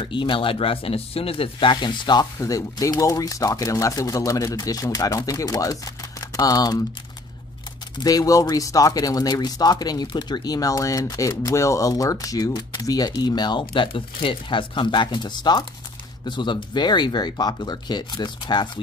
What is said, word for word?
email address, and as soon as it's back in stock, because they, they will restock it unless it was a limited edition, which I don't think it was, um, they will restock it, and when they restock it and you put your email in, it will alert you via email that the kit has come back into stock. This was a very, very popular kit this past week.